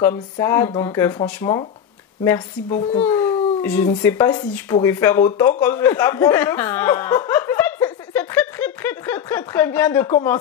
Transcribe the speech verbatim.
comme ça. Mmh, donc, mmh, euh, franchement, merci beaucoup. Mmh. Je ne sais pas si je pourrais faire autant quand je vais t'apprendre le fond. C'est très, très, très, très, très, très bien de commencer.